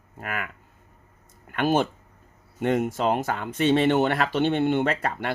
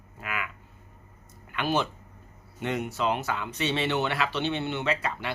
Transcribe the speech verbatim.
อ่าทั้งหมดหนึ่ง สอง สาม สี่เมนูนะครับตัวนี้เป็นเมนูแบ็กกลับนะ